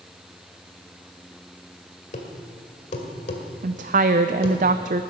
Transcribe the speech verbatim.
I'm tired, and the doctor